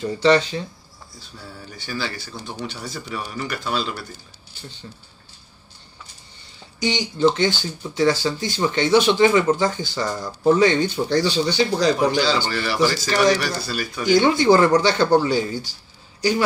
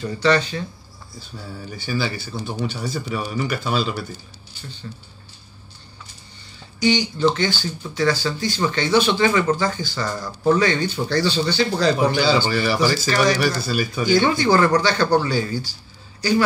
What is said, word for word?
Detalle. Es una leyenda que se contó muchas veces, pero nunca está mal repetirla. Sí, sí. Y lo que es interesantísimo es que hay dos o tres reportajes a Paul Levitz, porque hay dos o tres épocas de Paul Levitz. Claro, porque aparece varias veces en la historia. Y el último reportaje a Paul Levitz es